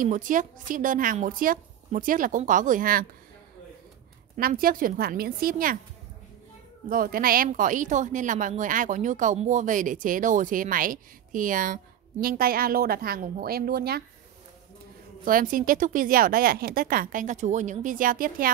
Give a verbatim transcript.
một chiếc, ship đơn hàng một chiếc, một chiếc là cũng có gửi hàng. năm chiếc chuyển khoản miễn ship nha. Rồi cái này em có ít thôi, nên là mọi người ai có nhu cầu mua về để chế đồ, chế máy thì uh, nhanh tay alo đặt hàng ủng hộ em luôn nhá. Rồi em xin kết thúc video ở đây ạ. Hẹn tất cả các anh các chú ở những video tiếp theo.